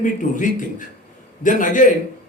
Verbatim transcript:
me to rethink. Then again,